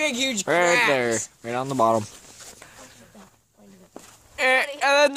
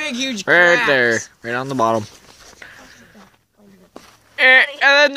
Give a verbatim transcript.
big huge Right grass. there, right on the bottom. And then